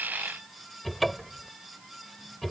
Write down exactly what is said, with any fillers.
(no speech)